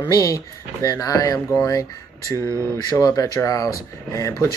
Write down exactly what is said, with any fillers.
me, then I am going to show up at your house and put